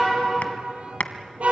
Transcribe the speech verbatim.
(no speech)